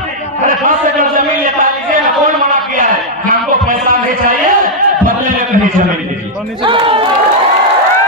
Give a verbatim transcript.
अरे कौन से जब जमीन लेता लीजिए ना, कौन मना किया है कि हमको पैसा नहीं चाहिए, बदले में कहीं जमीन दीजिए।